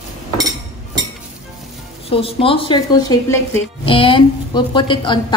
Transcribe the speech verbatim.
So small circle shape like this, and we'll put it on top.